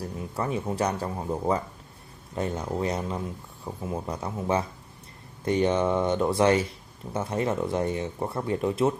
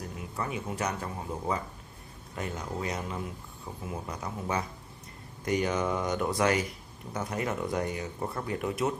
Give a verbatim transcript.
có nhiều không gian trong bản đồ của bạn. Đây là O E năm không không một và tám không ba. Thì uh, độ dày chúng ta thấy là độ dày có khác biệt đôi chút.